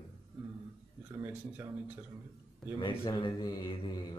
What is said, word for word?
ఇక్కడ మెడిసిన్స్ ఏమైనా ఇచ్చారండి? మెడిసిన్ అనేది ఇది